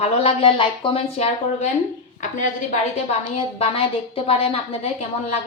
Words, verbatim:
ভালো লাগলে like comment share করবেন। আপনারা যদি বাড়িতে বানিয়ে বানায় দেখতে পারেন আপনাদের কেমন লাগে।